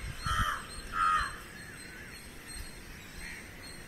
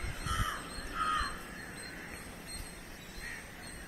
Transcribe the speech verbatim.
(no speech)